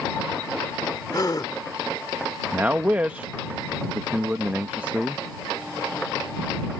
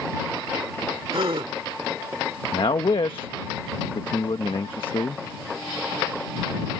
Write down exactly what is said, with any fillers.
Now wish, the Tin Woodman anxiously.